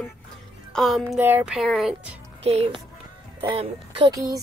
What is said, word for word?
um, their parent gave them cookies